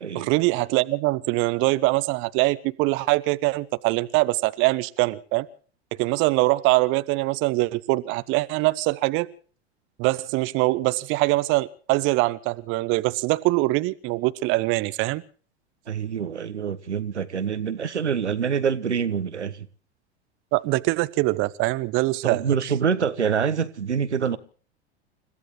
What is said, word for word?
ايوه. اوريدي هتلاقي مثلا في الهيونداي بقى مثلا هتلاقي في كل حاجه كده كده انت اتعلمتها، بس هتلاقيها مش كامله، فاهم؟ لكن مثلا لو رحت عربيه تانية مثلا زي الفورد هتلاقيها نفس الحاجات، بس مش مو... بس في حاجه مثلا ازيد عن بتاعت الهيونداي، بس ده كله اوريدي موجود في الالماني، فاهم؟ ايوه ايوه فهمتك، يعني من الاخر الالماني ده البريمو من الاخر. ده كده كده ده، فاهم؟ ده ال... طب من خبرتك يعني عايزك تديني كده